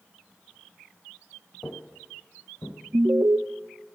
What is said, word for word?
(no speech)